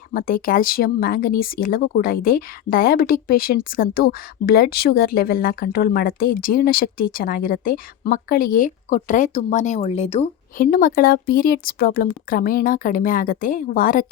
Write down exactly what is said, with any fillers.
ಮತ್ತು calcium, manganese ಎಲ್ಲವೂ ಕೂಡ ಇದೆ. ಡಯಾಬಿಟಿಕ್ ಪೇಷಂಟ್ಸ್ಗಂತೂ ಬ್ಲಡ್ ಶುಗರ್ ಲೆವೆಲ್ನ ಕಂಟ್ರೋಲ್ ಮಾಡುತ್ತೆ. ಜೀರ್ಣಶಕ್ತಿ ಚೆನ್ನಾಗಿರುತ್ತೆ. ಮಕ್ಕಳಿಗೆ ಕೊಟ್ಟರೆ ತುಂಬಾ ಒಳ್ಳೆಯದು. ಹೆಣ್ಣು ಮಕ್ಕಳ ಪೀರಿಯಡ್ಸ್ ಪ್ರಾಬ್ಲಮ್ ಕ್ರಮೇಣ ಕಡಿಮೆ ಆಗುತ್ತೆ. ವಾರಕ್ಕೆ